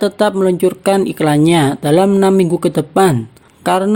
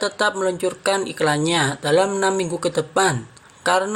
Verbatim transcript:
tetap meluncurkan iklannya dalam enam minggu ke depan karena